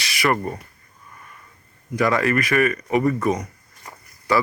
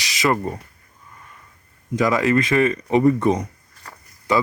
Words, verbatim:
বিশেষজ্ঞ যারা এই বিষয়ে অভিজ্ঞ